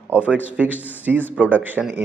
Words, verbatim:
of its fixed cease production in